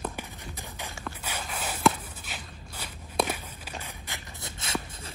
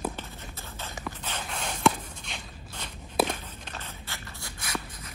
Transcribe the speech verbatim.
(no speech)